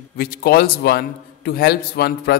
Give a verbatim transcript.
which calls one to help one